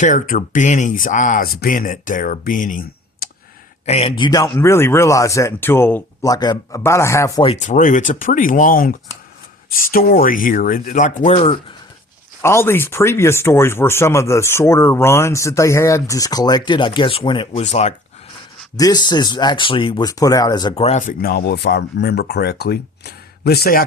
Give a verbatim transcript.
character Benny's eyes, Bennett there, Benny. And you don't really realize that until like a, about a halfway through. It's a pretty long story here. It, like where all these previous stories were some of the shorter runs that they had just collected. I guess when it was like, this is actually was put out as a graphic novel, if I remember correctly. Let's say I